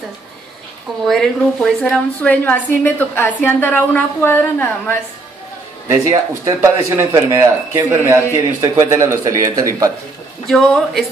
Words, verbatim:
Como ver el grupo, eso era un sueño, así me tocaba, así andar a una cuadra nada más. Decía, usted padece una enfermedad. ¿Qué sí. enfermedad tiene? Usted cuéntele a los televidentes de Impacto. Yo